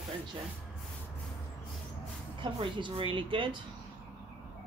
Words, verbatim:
Furniture. The coverage is really good.